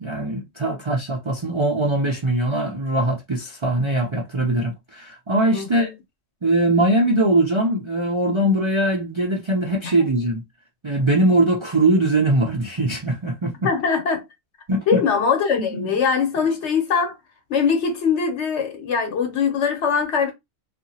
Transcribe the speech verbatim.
Yani ta taş çatlasın o on on beş milyona rahat bir sahne yap yaptırabilirim. Ama Hı hı. işte, eee, Miami'de olacağım. Eee, oradan buraya gelirken de hep şey diyeceğim, eee, benim orada kurulu düzenim var diyeceğim. Değil mi? Ama o da önemli. Yani sonuçta insan memleketinde de yani o duyguları falan kaybetmeden